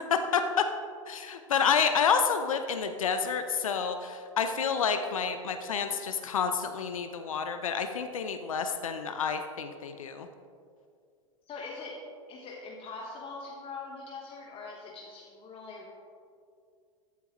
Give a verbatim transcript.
But I I also live in the desert, so I feel like my my plants just constantly need the water, but I think they need less than I think they do. So is it is it impossible to grow in the desert, or is it just really